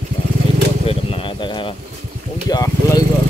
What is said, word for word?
ไอ้ตัวthuê đầm nại tại đây là ôi giọt lư rồi